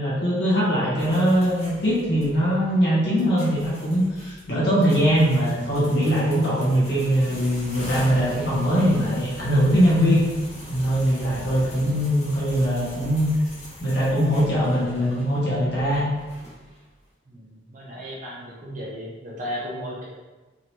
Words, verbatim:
Là cứ cứ hấp lại cho nó tiếp thì nó nhanh chín hơn thì nó cũng đỡ tốn thời gian, mà thôi nghĩ lại cũng tội nhiều khi người ta về cái phòng mới mà ảnh hưởng tới nhân viên, thôi nghĩ lại thôi cũng coi như là cũng người ta cũng hỗ trợ mình, mình cũng hỗ trợ người ta. Bên nãy em ăn thì cũng vậy, người ta cũng hỗ trợ